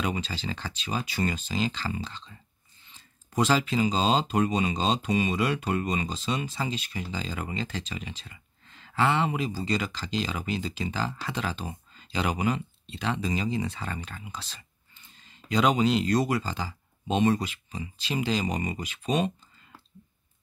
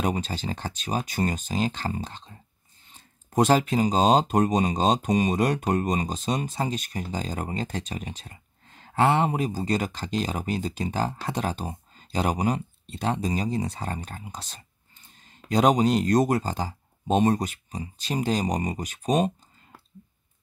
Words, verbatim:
여러분 자신의 가치와 중요성의 감각을. 보살피는 것, 돌보는 것, 동물을 돌보는 것은 상기시켜준다. 여러분의 대절 전체를. 아무리 무기력하게 여러분이 느낀다 하더라도 여러분은 이다 능력이 있는 사람이라는 것을. 여러분이 유혹을 받아 머물고 싶은, 침대에 머물고 싶고